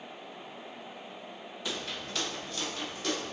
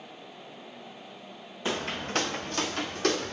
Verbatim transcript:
(no speech)